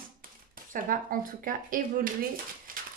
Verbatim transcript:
Ça va en tout cas évoluer